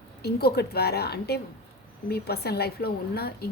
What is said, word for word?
ఇంకొక ద్వారా అంటే మీ పర్సనల్ లైఫ్లో ఉన్న